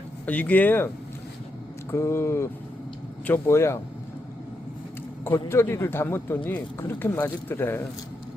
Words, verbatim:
이게 그 저 뭐야 겉절이를 담았더니 그렇게 맛있더래.